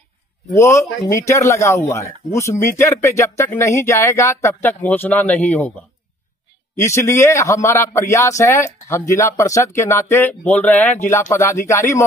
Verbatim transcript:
वो मीटर लगा हुआ है, उस मीटर पे जब तक नहीं जाएगा तब तक घोषणा नहीं होगा। इसलिए हमारा प्रयास है, हम जिला परिषद के नाते बोल रहे हैं, जिला पदाधिकारी